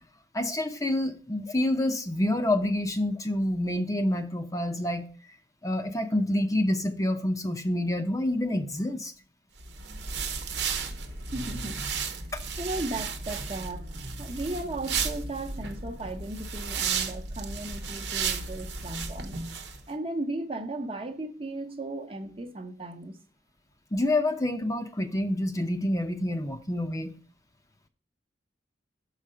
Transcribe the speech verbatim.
I still feel feel this weird obligation to maintain my profiles. Like, uh, if I completely disappear from social media, do I even exist? You know, that's the trap. We have outsourced our sense of identity and uh, community to those platforms. And then we wonder why we feel so empty sometimes. Do you ever think about quitting, just deleting everything and walking away?